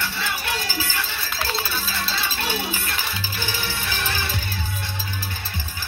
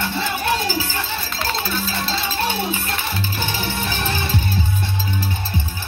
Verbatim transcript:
(no speech)